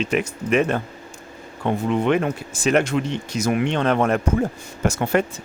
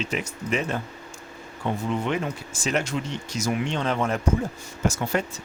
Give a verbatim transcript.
texte d'aide. Quand vous l'ouvrez, donc c'est là que je vous dis qu'ils ont mis en avant la poule, parce qu'en fait,